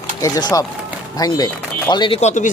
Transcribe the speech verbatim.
এই যে সব ভাঙবে অলরেডি কত পিস